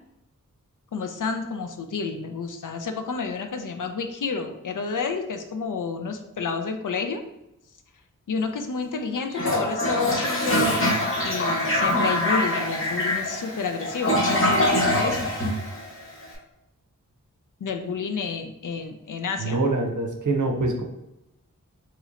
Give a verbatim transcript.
Como es tan como sutil, me gusta. Hace poco me vi una que se llama Weak Hero, héroe débil, que es como unos pelados del colegio, y uno que es muy inteligente, pero ahora es todo y siempre hay bullying, el bullying es súper agresivo. No sé si leíste eso, del bullying en, en, en Asia. No, la verdad es que no, pues